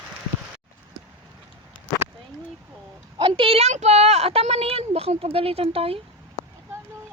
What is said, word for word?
Pahingi po. Unti lang po. At tama na yan. Baka pagalitan tayo.